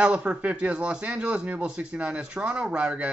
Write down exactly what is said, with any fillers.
Alafer fifty as Los Angeles, Newble sixty-nine as Toronto, Rider Guy